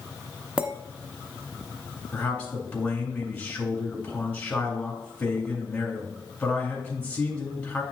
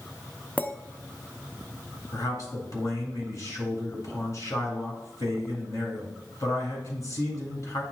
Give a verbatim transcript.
Perhaps the blame may be shouldered upon Shylock, Fagin, and Ariel, but I had conceived an entire